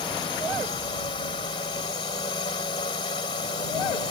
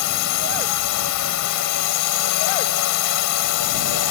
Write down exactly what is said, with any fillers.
(no speech)